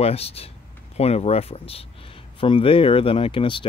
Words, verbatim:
west point of reference. From there, then I can establish